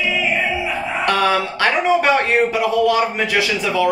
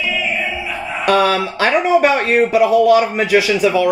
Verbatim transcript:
Um, I don't know about you, but a whole lot of magicians have already